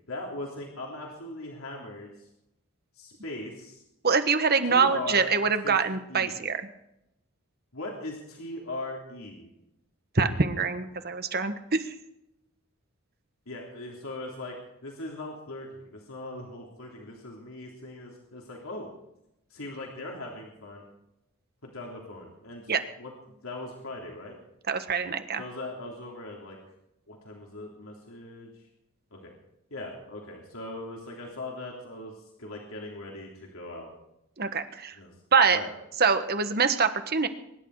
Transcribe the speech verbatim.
That was saying I'm absolutely hammered, space, Well, if you had acknowledged it, it would have gotten T R E. spicier. What is T R E? Fat fingering, because I was drunk. Yeah, eh, so it's like, this is not flirting. This is not a little flirting. This is me saying this. It's like, oh, seems like they're having fun. Put down the phone. And Yeah, what? That was Friday, right? that was Friday night, So yeah. I was at, I was over at like, what time was the message? Okay, yeah, okay. So it's like I saw that, so I was like getting ready to go out. Okay. Yes. But, Yeah. so it was a missed opportunity.